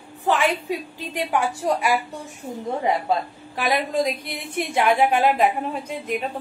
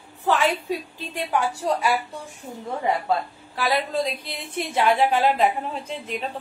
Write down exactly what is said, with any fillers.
Five ফিফটিতে পাচ্ছ এত সুন্দর র্যাপার। কালার গুলো দেখিয়ে দিচ্ছি, যা যা কালার দেখানো হয়েছে, যেটা